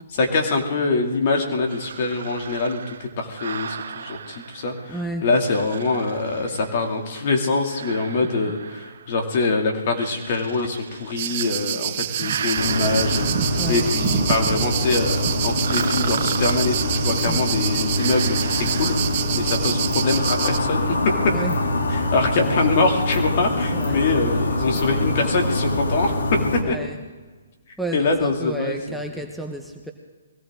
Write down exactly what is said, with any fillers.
Ça casse un peu l'image qu'on a des super-héros en général, où tout est parfait, ils sont tous gentils, tout ça. Ouais. Là, c'est vraiment... Euh, ça part dans tous les sens, mais en mode... Euh, genre, tu sais, la plupart des super-héros, ils sont pourris, euh, en fait, c'est que l'image. Ouais. Et puis, ils parlent vraiment, tu sais, euh, en tous les films, genre Superman et tout, tu vois clairement des immeubles qui c'est cool, mais ça pose problème à personne. Ouais. Alors qu'il y a plein de morts, tu vois, mais euh, ils ont sauvé une personne, ils sont contents. Ouais. Ouais, et là, dans peu, ouais, caricature des super